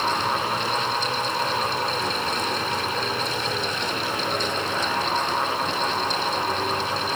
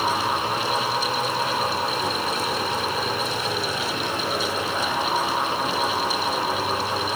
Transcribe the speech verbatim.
(no speech)